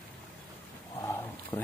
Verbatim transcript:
Wow, keren.